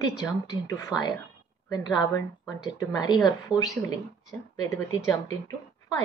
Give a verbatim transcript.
They jumped into fire. When Ravan wanted to marry her forcibly, Vedavati jumped into fire.